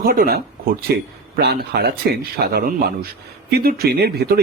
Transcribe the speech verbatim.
ঘটনা ঘটছে, প্রাণ হারাচ্ছেন সাধারণ মানুষ। কিন্তু ট্রেনের ভেতরে